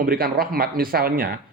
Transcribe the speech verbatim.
memberikan rahmat misalnya